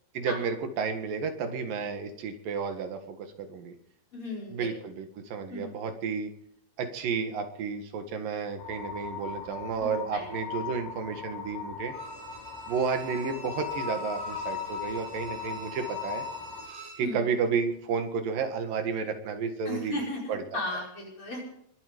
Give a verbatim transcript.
कि जब मेरे को टाइम मिलेगा तभी मैं इस चीज़ पे और ज़्यादा फ़ोकस करूँगी। हुँ, बिल्कुल, बिल्कुल। बिल्कुल समझ गया। हुँ, बहुत ही अच्छी आपकी सोच है, मैं कहीं न कहीं बोलना चाहूँगा, हुँ, और थैंक आपने जो-जो इन्फॉर्मेशन दी मुझे, वो आज मेरे लिए बहुत ही ज़्यादा इंसाइटफुल रही, और कहीं न कहीं मुझे पता है कि हुँ। कभी-कभी फ़ोन को जो है अलमारी में रखना भी ज़रूरी पड़ जाता है। हाँ, बिल्कुल।